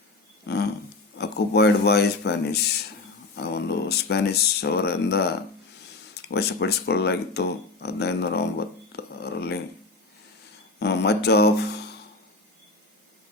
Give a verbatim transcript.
Occupied by Spanish, ಆ ಒಂದು Spanish ಅವರಿಂದ ವಶಪಡಿಸಿಕೊಳ್ಳಲಾಗಿತ್ತು ಹದಿನೈದು ನೂರ ಒಂಬತ್ತರಲ್ಲಿ. Much of